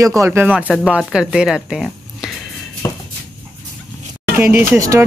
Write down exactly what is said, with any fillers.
Video call पे हमारे साथ बात करते रहते हैं। देखें जी सिस्टर